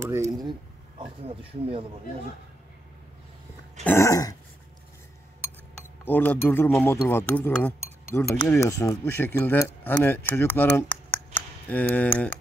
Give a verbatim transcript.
Oraya indirin. Altına düşürmeyelim oraya. Yazık. Orada durdurma modu var. Durdur onu. Durdur. Görüyorsunuz bu şekilde hani çocukların e,